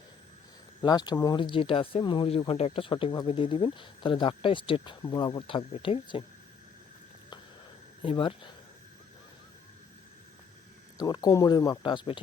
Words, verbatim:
Last মোহরি যেটা আছে মোহরির ওখানটা একটা সঠিকভাবে দিয়ে দিবেন, তাহলে দাগটা স্ট্রেট বরাবর থাকবে। ঠিক আছে, এবার তোমার কোমরের মাপটা আসবে।